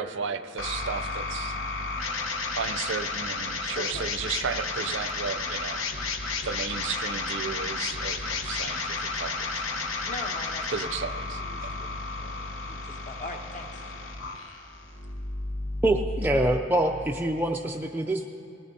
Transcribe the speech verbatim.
of like the stuff that's uncertain, and sure, so he's just trying to present what, you know, the mainstream view is of scientific topics. No, no, no. Physics topics. Alright, thanks. Cool. Uh, well, if you want specifically this